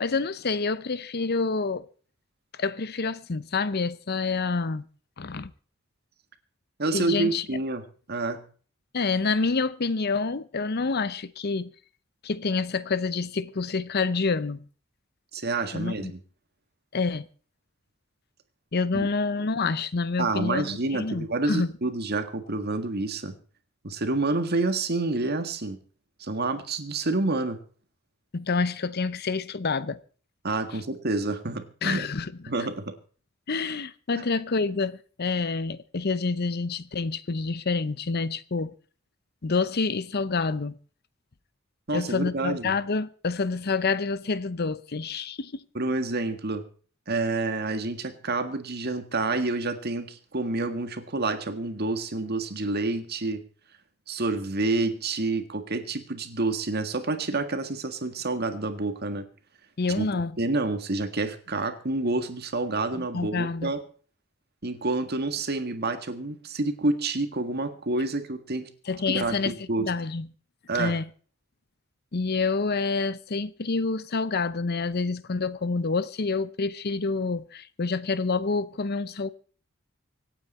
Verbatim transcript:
Mas eu não sei, eu prefiro. Eu prefiro assim, sabe? Essa é a. É o Tem seu gente. jeitinho. Ah, É, na minha opinião, eu não acho que, que tem essa coisa de ciclo circadiano. você acha Eu não. mesmo? É, eu não, não, não acho, na minha Ah, opinião, não imagina, tem, teve não. vários estudos já comprovando isso. O ser humano veio assim, ele é assim. São hábitos do ser humano. Então acho que eu tenho que ser estudada. Ah, com certeza. Outra coisa é, é que às vezes a gente tem, tipo, de diferente, né? Tipo, doce e salgado. Eu Nossa, é sou do verdade. salgado, eu sou do salgado e você é do doce. Por um exemplo, é, a gente acaba de jantar e eu já tenho que comer algum chocolate, algum doce, um doce de leite, sorvete, qualquer tipo de doce, né? Só para tirar aquela sensação de salgado da boca, né? E eu Já não, você não, você já quer ficar com o gosto do salgado na salgado. boca, enquanto eu não sei, me bate algum siricutico, alguma coisa que eu tenho que Você tem tirar essa aquele gosto. necessidade. É, É. E eu é sempre o salgado, né? Às vezes quando eu como doce, eu prefiro, eu já quero logo comer um salgado